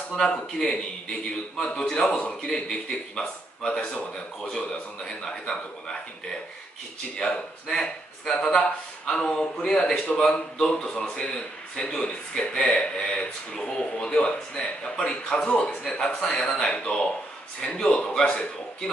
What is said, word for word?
少なくきれいにできる、まあ、どちらもそのきれいにできてきます。私どもね、工場ではそんな変な下手なとこないんできっちりやるんですね。ですからただあのクレアで一晩ドンとその染料につけて、えー、作る方法ではですね、やっぱり数をですねたくさんやらないと染料を溶かして大きな